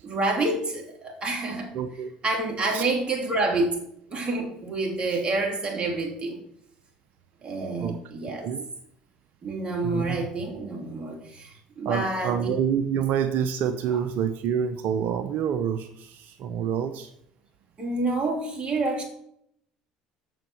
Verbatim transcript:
rabbit and a naked rabbit with the ears and everything. Uh, Okay. yes, no more. I Mm. think no more. And, But and the, maybe you made these tattoos like here in Colombia or s- somewhere else? no, here actually